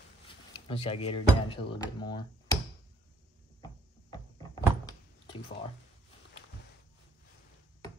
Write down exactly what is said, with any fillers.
Just gotta get her down just a little bit more. Too far.